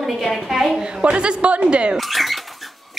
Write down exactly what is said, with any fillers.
again, okay? What does this button do?